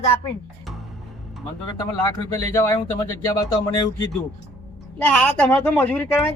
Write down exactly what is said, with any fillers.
મને તો તમે લાખ રૂપિયા લઈ જાવ, હું તમે જગ્યા બતાવો મને એવું કીધું. એટલે હા, તમારે તો મજૂરી કરવાની